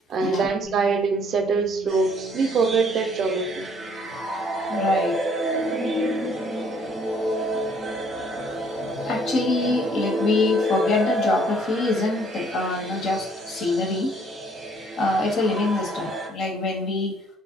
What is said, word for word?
and landslide in settled slopes. We forget that geography. Right. Actually, like we forget that geography isn't uh, you know, just scenery. Uh, it's a living system. Like when we